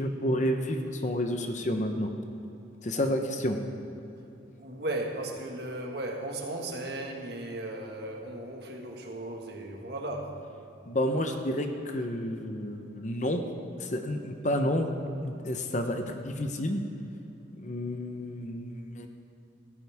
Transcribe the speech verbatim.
Je pourrais vivre sans réseaux sociaux maintenant? C'est ça ta question? Ouais, parce que le, ouais, on se renseigne et euh, on, on fait d'autres choses et voilà. Bah, moi, je dirais que non, C'est- pas non, et ça va être difficile. Hum,